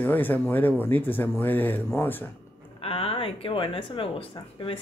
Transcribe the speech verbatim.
Esa mujer es bonita, esa mujer es hermosa. Ay, qué bueno, eso me gusta. Que me